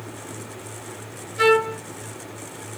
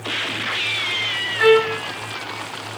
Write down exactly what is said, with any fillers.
(no speech)